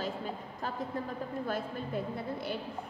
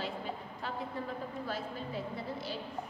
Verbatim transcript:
Voice mail. तो आप किस नंबर पर अपने वॉइस मेल भेजना चाहते हैं एड